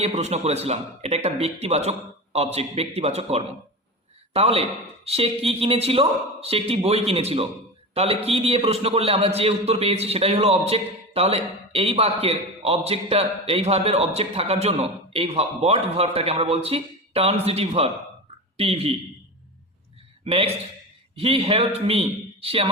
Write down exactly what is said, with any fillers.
নিয়ে প্রশ্ন করেছিলাম, এটা একটা ব্যক্তিবাচক অবজেক্ট, ব্যক্তিবাচক কর্ম। তাহলে সে কি কিনেছিল? সে একটি বই কিনেছিল। তাহলে কি দিয়ে প্রশ্ন করলে আমরা যে উত্তর পেয়েছি সেটাই হলো অবজেক্ট। তাহলে এই বাক্যের অবজেক্টটা, এই ভার্বের অবজেক্ট থাকার জন্য এই বট ভার্বটাকে আমরা বলছি ট্রান্সিটিভ ভার্ব, টিভি। নেক্সট, হি হেল্পড মি, সে